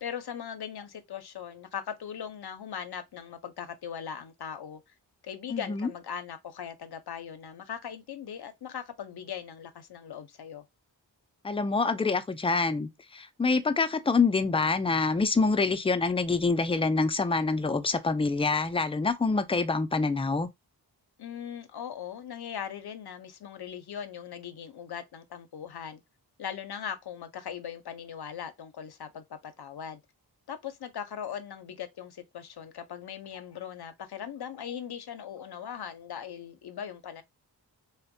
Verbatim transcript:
Pero sa mga ganyang sitwasyon, nakakatulong na humanap ng mapagkakatiwalaang tao, kaibigan, Mhm. kamag-anak o kaya tagapayo na makakaintindi at makakapagbigay ng lakas ng loob sa'yo. Alam mo, agree ako diyan. May pagkakataon din ba na mismong relihiyon ang nagiging dahilan ng sama ng loob sa pamilya, lalo na kung magkaiba ang pananaw? Hmm, oo, nangyayari rin na mismong relihiyon yung nagiging ugat ng tampuhan, lalo na nga kung magkakaiba yung paniniwala tungkol sa pagpapatawad. Tapos nagkakaroon ng bigat yung sitwasyon kapag may miyembro na pakiramdam ay hindi siya nauunawahan dahil iba yung pananaw.